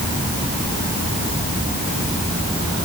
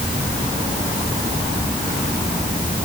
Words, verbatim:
(no speech)